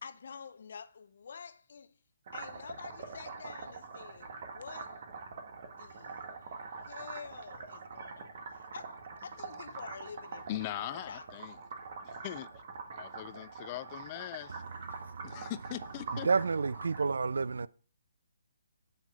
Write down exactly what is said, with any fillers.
I don't know what in. Ain't nobody sat down and said what the hell is going on. I, I think people are living in fear. Nah, I think motherfuckers done took off the mask. Definitely, people are living in